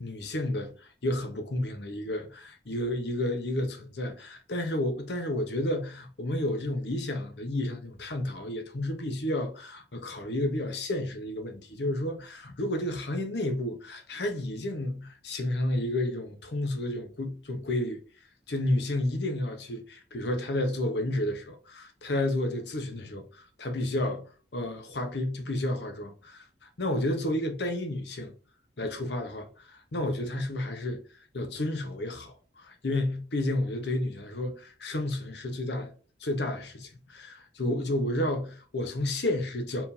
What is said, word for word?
女性的一个很不公平的一个一个一个一个存在。但是我但是我觉得我们有这种理想的意义上的这种探讨，也同时必须要呃考虑一个比较现实的一个问题，就是说，如果这个行业内部它已经形成了一个一种通俗的这种规这种规律，就女性一定要去，比如说她在做文职的时候，她在做这个咨询的时候，她必须要呃化必就必须要化妆。那我觉得作为一个单一女性来出发的话，那我觉得她是不是还是要遵守为好？因为毕竟我觉得对于女性来说，生存是最大最大的事情。就就我知道，我从现实角